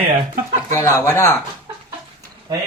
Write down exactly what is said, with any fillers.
Ikaw wala.